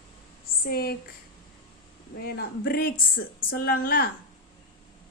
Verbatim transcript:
சேக் வேணாம், பிரிக்ஸ் சொல்லாங்களா?